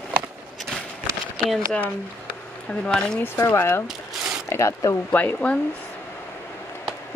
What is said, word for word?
And um, I've been wanting these for a while. I got the white ones.